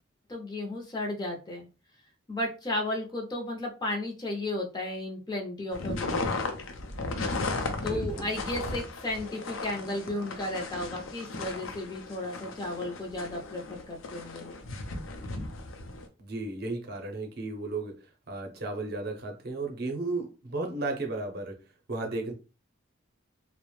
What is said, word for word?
तो गेहूँ सड़ जाते हैं। बट चावल को तो मतलब पानी चाहिए होता है इन प्लेंटी ऑफ अमाउंट। तो आई गेस एक साइंटिफिक एंगल भी उनका रहता होगा कि इस वजह से भी थोड़ा सा चावल को ज़्यादा प्रेफर करते होंगे वो। जी, यही कारण है कि वो लोग अ, चावल ज़्यादा खाते हैं और गेहूँ बहुत ना के बराबर वहाँ देख